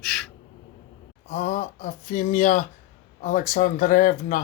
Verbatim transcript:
A Efimia Alexandrevna